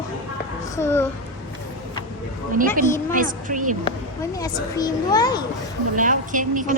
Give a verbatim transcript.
คืออันนี้เป็นไอศครีมไม่มีไอศครีมด้วยหมดแล้วเค้กมี